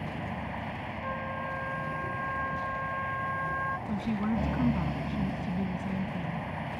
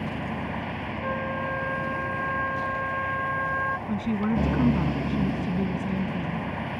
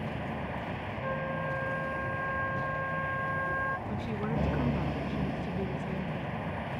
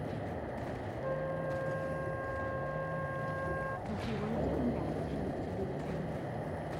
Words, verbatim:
When she words come back, she needs to do the same thing.